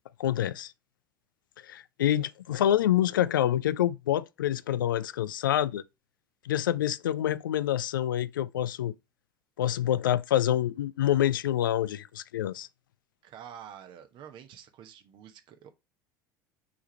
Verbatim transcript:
Acontece. E, tipo, falando em música calma, o que é que eu boto pra eles pra dar uma descansada? Queria saber se tem alguma recomendação aí que eu posso, posso botar pra fazer um, um um momentinho lounge aqui com as crianças. Cara, normalmente essa coisa de música, eu